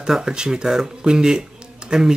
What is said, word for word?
al cimitero, quindi è